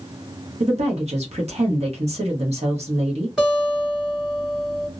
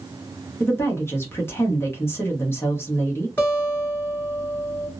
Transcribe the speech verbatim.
Do the baggages pretend they consider themselves ladies?